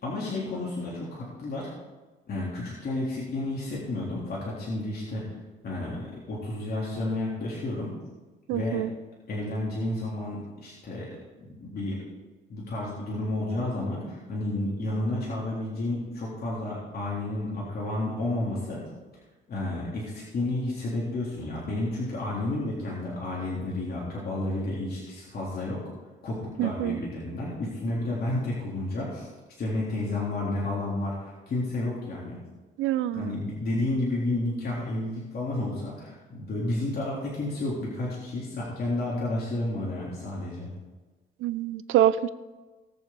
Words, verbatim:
Ama şey konusunda çok haklılar. Yani küçükken eksikliğini hissetmiyordum. Fakat şimdi işte e, otuz yaşlarına yaklaşıyorum Hı ve hı. evleneceğim zaman işte bir bu tarz bir durum olacağı zaman hani yanına çağırabileceğin çok fazla ailenin, akrabanın olmaması e, eksikliğini hissedebiliyorsun ya. Benim çünkü ailemin de kendi aileleriyle, akrabalarıyla ilişkisi fazla yok. Hı Kopuklar hı. birbirlerinden. Üstüne bir de ben tek olunca işte ne teyzem var ne halam var. Kimse yok yani. Ya. Hani dediğin gibi bir nikah, evlilik falan olsa böyle bizim tarafta kimse yok. Birkaç kişi, sen kendi arkadaşlarım var yani sadece. Hmm, tuhaf.